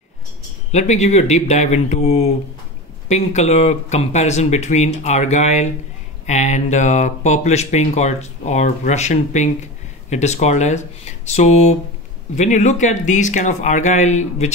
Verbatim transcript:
Let me give you a deep dive into pink color comparison between Argyle and uh, purplish pink or, or Russian pink it is called as. So when you look at these kind of Argyle, which